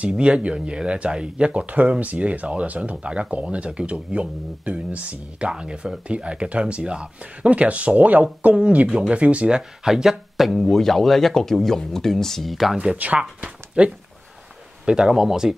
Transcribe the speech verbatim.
呢一樣嘢咧，就係一個 terms 咧。其實我就想同大家講咧，就叫做熔斷時間嘅 誒嘅 terms 啦嚇。咁其實所有工業用嘅 fuse 咧，係一定會有咧一個叫熔斷時間嘅 chart。誒，俾大家望一望先。